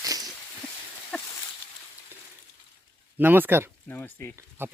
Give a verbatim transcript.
नमस्कार. नमस्ते.